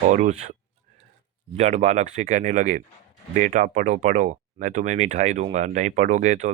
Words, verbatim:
और उस जड़ बालक से कहने लगे, बेटा पढ़ो पढ़ो, मैं तुम्हें मिठाई दूंगा, नहीं पढ़ोगे तो